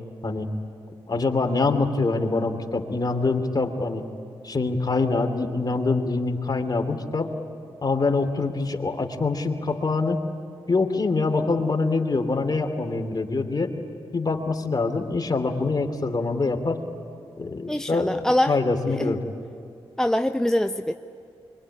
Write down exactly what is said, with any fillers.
Hani acaba ne anlatıyor hani bana bu kitap? İnandığım kitap hani şeyin kaynağı, di- inandığım dinin kaynağı bu kitap. Ama ben oturup hiç o- açmamışım kapağını. Bir okuyayım ya bakalım bana ne diyor, bana ne yapmamı emrediyor diye bir bakması lazım. İnşallah bunu en kısa zamanda yapar. Ee, İnşallah. da Allah faydasını görür. Allah hepimize nasip et.